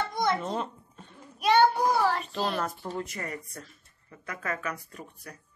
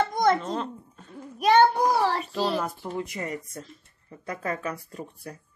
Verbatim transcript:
Ну, что у нас получается? Вот такая конструкция.